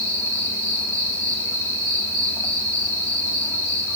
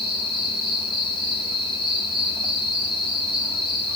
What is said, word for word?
(no speech)